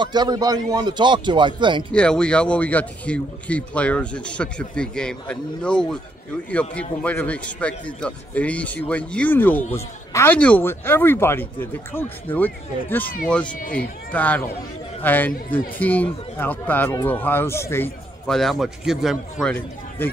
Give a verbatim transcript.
Talked to everybody you wanted to talk to, I think. Yeah, we got well, we got the key key players. It's such a big game. I know, you know, people might have expected the, an easy win. You knew it was. I knew it. Everybody did. The coach knew it. This was a battle, and the team out-battled Ohio State by that much. Give them credit. They